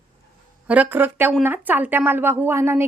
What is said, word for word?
रखरखत्या उन्हात चालत्या मालवाहू वाहनाने